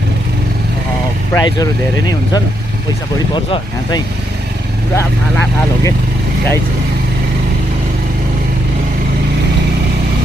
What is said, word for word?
प्राइजहरू धेरै नै हुन्छन्, पैसा बढी पर्छ। यहाँ चाहिँ पुरा फाला फाल हो क्या गाइज।